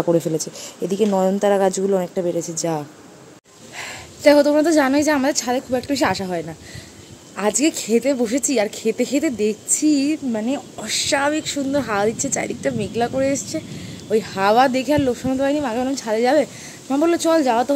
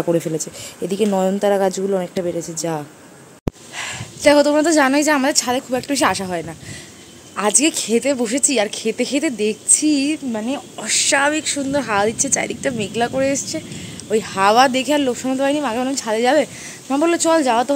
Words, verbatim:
করে ফেলেছে। এদিকে নয়নতারা গাছগুলো অনেকটা বেড়েছে। যা দেখো, তোমরা তো জানোই যে আমাদের ছাদে খুব একটা বেশি আসা হয় না। আজকে খেতে বসেছি আর খেতে খেতে দেখছি মানে অস্বাভাবিক সুন্দর হাওয়া দিচ্ছে, চারিদিকটা মেঘলা করে এসছে। ওই হাওয়া দেখে আর লোক শোনাতে পারিনি। মাকে বললাম ছাদে যাবে, মা বললো চল, যাওয়া তো